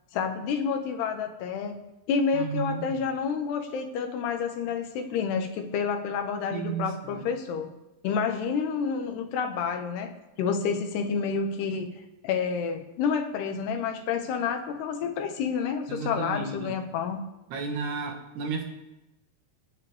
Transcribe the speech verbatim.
sabe, desmotivada até, e meio que eu até Uhum. já não gostei tanto mais assim da disciplina, acho que pela, pela abordagem do Sim, próprio sim. professor. Imagine no, no- no trabalho, né? Que você se sente meio que é, não é preso, né? Mas pressionado porque você precisa, né? O seu salário, o seu Exatamente. ganha-pão. Aí na, na minha